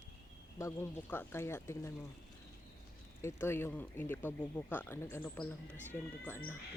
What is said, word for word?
bagong buka kaya tingnan mo. Ito yung hindi pa bubuka, nag ano pa lang, bras yan buka na.